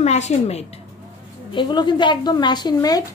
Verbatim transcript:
Machine made, এগুলো কিন্তু একদম মেশিন মেড।